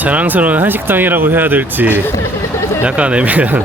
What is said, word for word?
자랑스러운 한식당이라고 해야 될지 약간 애매한